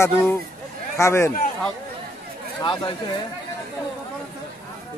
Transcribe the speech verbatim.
খাবেন।